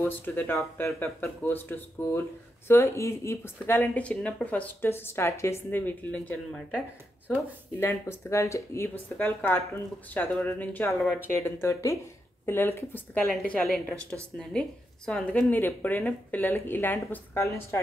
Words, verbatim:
goes to the doctor, Pepper goes to school. So ఈ ఈ పుస్తకాలంటే చిన్నప్పుడు ఫస్ట్ స్టార్ట్ చేసింది వీటి నుంచి అనమాట. సో ఇలాంటి పుస్తకాలు ఈ పుస్తకాలు కార్టూన్ బుక్స్ చదవడం నుంచి అలవాటు చేయడంతో పిల్లలకి పుస్తకాలు అంటే చాలా ఇంట్రెస్ట్ వస్తుందండి. సో అందుకని మీరు ఎప్పుడైనా పిల్లలకి ఇలాంటి పుస్తకాలను స్టార్ట్